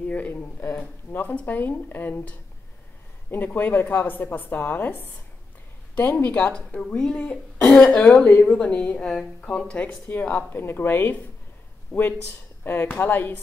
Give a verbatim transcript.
here in uh, northern Spain and in the Cueva de Cavas de Pastares. Then we got a really early Rubani uh, context here up in the grave with uh, Calais